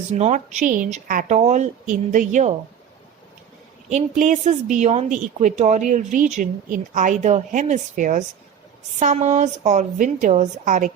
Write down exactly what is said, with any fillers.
does not change at all in the year. In places beyond the equatorial region in either hemispheres, summers or winters are